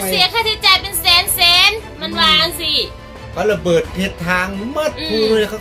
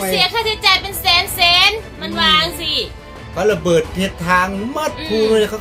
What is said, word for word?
เสียค่าใช้จ่ายเป็นแสนแสนมันวางสิเขาระเบิดเทศทางมัดพูเลยเขา